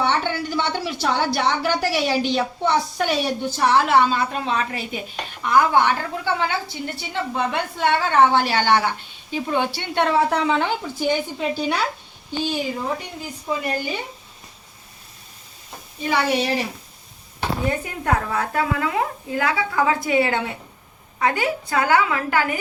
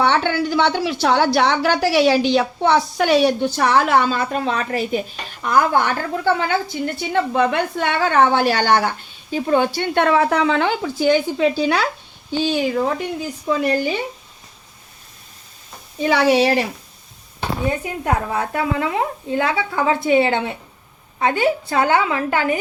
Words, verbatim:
Water అనేది మాత్రం మీరు చాలా జాగ్రత్తగా వేయండి, ఎక్కువ అస్సలు వేయద్దు, చాలు ఆ మాత్రం వాటర్ అయితే. ఆ వాటర్ కూడా మనకు చిన్న చిన్న బబల్స్ లాగా రావాలి అలాగా. ఇప్పుడు వచ్చిన తర్వాత మనం ఇప్పుడు చేసి పెట్టిన ఈ రోటీని తీసుకొని వెళ్ళి ఇలాగ వేయడం, వేసిన తర్వాత మనము ఇలాగ కవర్ చేయడమే. అది చాలా మంట అనేది